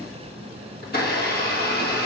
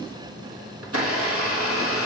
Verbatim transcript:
(no speech)